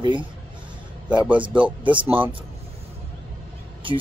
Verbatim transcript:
that was built this month.